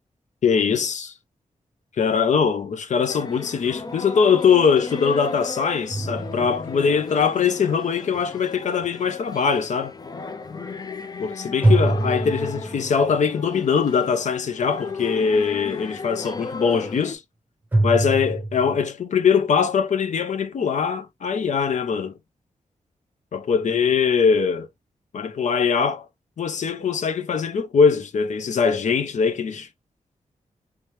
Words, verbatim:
Que é isso? Cara, não, os caras são muito sinistros. Por isso eu tô, eu tô estudando data science, sabe? Pra poder entrar pra esse ramo aí que eu acho que vai ter cada vez mais trabalho, sabe? Porque se bem que a inteligência artificial tá meio que dominando o data science já, porque eles fazem, são muito bons nisso. Mas é, é, é tipo o primeiro passo para poder manipular a I A, né, mano? Para poder manipular a I A, você consegue fazer mil coisas, né? Tem esses agentes aí que eles